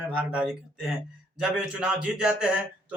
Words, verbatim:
भागीदारी करते हैं। जब ये चुनाव जीत जाते हैं तो